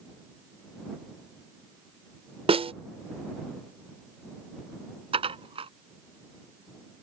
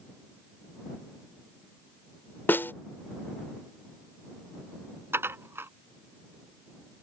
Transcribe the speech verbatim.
(no speech)